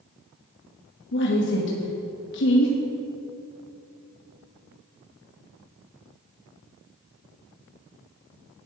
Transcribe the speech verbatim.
What is it? Keith?